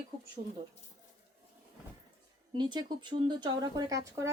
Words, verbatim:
খুব সুন্দর, নিচে খুব সুন্দর চওড়া করে কাজ করা।